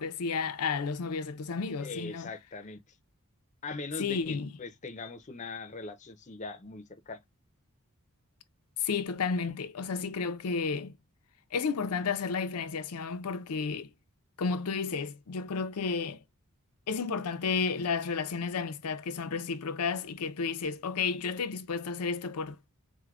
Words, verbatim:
poesía a los novios de tus amigos, ¿sí, no? Exactamente. A menos de que Sí, pues tengamos una relación sí ya muy cercana. sí, totalmente. O sea, sí creo que es importante hacer la diferenciación porque, como tú dices, yo creo que es importante las relaciones de amistad que son recíprocas y que tú dices, ok, yo estoy dispuesto a hacer esto por